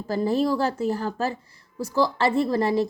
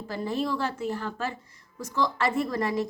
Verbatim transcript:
पर नहीं होगा तो यहाँ पर उसको अधिक बनाने